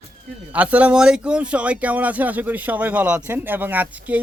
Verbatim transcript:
আসসালামু আলাইকুম, সবাই কেমন আছেন? আশা করি সবাই ভালো আছেন। এবং আজকে